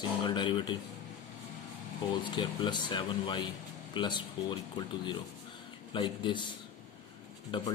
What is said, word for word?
single derivative whole square plus seven y plus four equal to zero. Like this, double